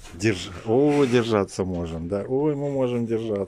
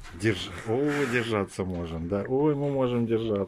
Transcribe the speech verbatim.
Держ... О, держаться можем, да? Ой, мы можем держаться.